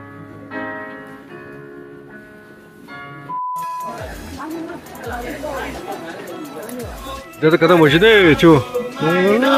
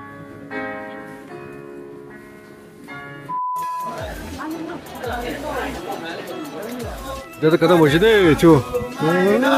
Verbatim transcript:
这是搁到没事的，就。